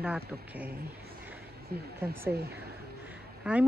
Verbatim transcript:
Not okay. You can see. I'm